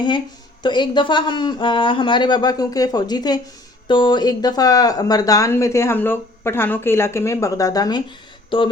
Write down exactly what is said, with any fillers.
हैं। तो एक दफ़ा हम आ, हमारे बाबा क्योंकि फ़ौजी थे तो एक दफ़ा मर्दान में थे हम लोग, पठानों के इलाके में, बगदादा में। तो